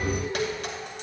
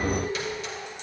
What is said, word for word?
(no speech)